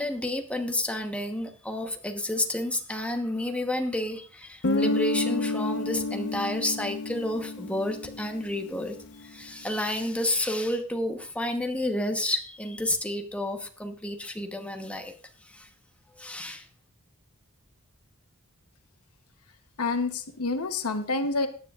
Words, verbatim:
A deep understanding of existence, and maybe one day liberation from this entire cycle of birth and rebirth, allowing the soul to finally rest in the state of complete freedom and light. And you know, sometimes I